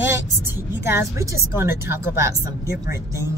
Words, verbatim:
Next, you guys, we're just going to talk about some different things